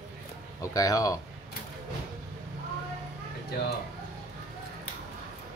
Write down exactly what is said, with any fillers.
Ok không? Được chưa?